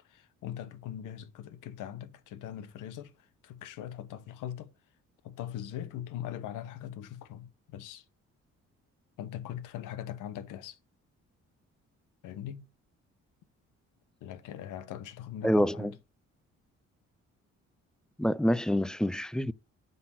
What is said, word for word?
وانت تكون مجهز الكت- الكبده عندك، تشدها من الفريزر، تفك شويه، تحطها في الخلطه، تحطها في الزيت، وتقوم قلب عليها الحاجات وشكرا بس. فانت كنت تخلي حاجاتك عندك جاهزه، فاهمني؟ لكن هت- مش هتاخد منك ايوه وقت. فاهم. ما- ماشي، مش مش فيش